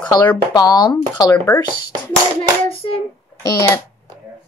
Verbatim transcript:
Color Balm, Color Burst, and